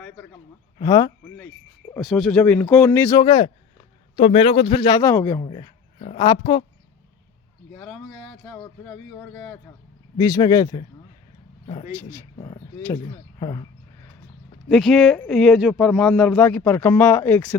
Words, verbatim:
हाँ सोचो, जब इनको उन्नीस हो गए तो मेरे को तो फिर ज़्यादा हो गए होंगे। आपको ग्यारह में गया था और फिर अभी और गया था, बीच में गए थे। हाँ। अच्छा अच्छा चलिए। हाँ देखिए, ये जो परमान नर्मदा की परिक्रमा एक